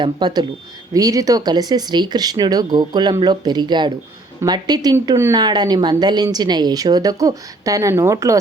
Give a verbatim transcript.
దంపతులు. వీరితో కలిసి శ్రీకృష్ణుడు గోకులంలో పెరిగాడు. మట్టి తింటున్నాడని మందలించిన యశోదకు తన నోట్లో